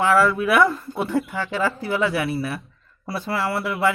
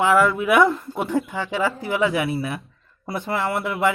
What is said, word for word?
পাড়ার বিড়াল কোথায় থাকে রাত্রিবেলা জানি না, কোনো সময় আমাদের বাড়ি